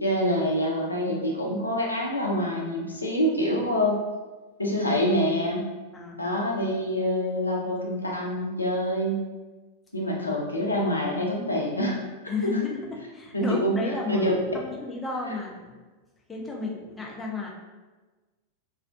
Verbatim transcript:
Nên là dạo gần đây thì chị cũng cố gắng ra ngoài nhiều xíu, kiểu ờ, đi siêu thị nè, À, đó đi ờ, lao vô trung tâm chơi, nhưng mà thường kiểu ra ngoài là hay tốn tiền á. Nên chị đúng, đấy cũng là bây một giờ. trong những lý do mà khiến cho mình ngại ra ngoài.